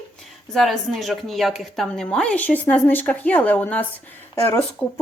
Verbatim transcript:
Зараз знижок ніяких там немає, щось на знижках є, але у нас розкупили.